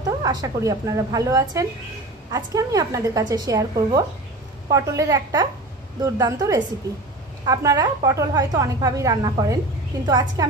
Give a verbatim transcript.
তো আশা করি আপনারা ভালো আছেন। আজকে আমি আপনাদের কাছে শেয়ার করব পটলের একটা দুর্দান্ত রেসিপি। আপনারা পটল হয়তো অনেকভাবেই রান্না করেন, কিন্তু আজকে